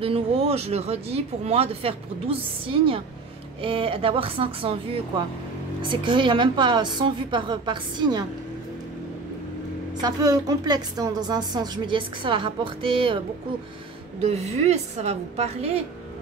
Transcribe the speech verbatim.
De nouveau, je le redis, pour moi, de faire pour douze signes et d'avoir cinq cents vues, quoi. C'est qu'il n'y a même pas cent vues par, par signe. C'est un peu complexe dans, dans un sens. Je me dis, est-ce que ça va rapporter beaucoup de vues? Est-ce que ça va vous parler?